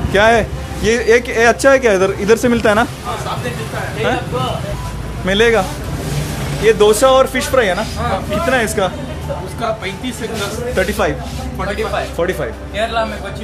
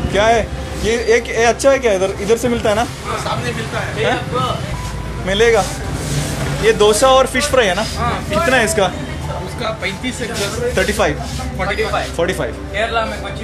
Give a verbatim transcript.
क्या है ये? एक ये अच्छा है क्या? इधर इधर से मिलता है ना? हाँ, सामने मिलता है, है? मिलेगा। ये डोसा और फिश फ्राई है ना? हाँ, कितना है इसका? उसका पैंतीस है, thirty five, forty five, forty five. Kerala में